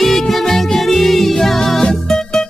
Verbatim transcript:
que me querías.